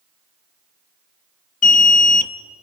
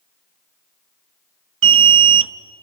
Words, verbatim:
(no speech)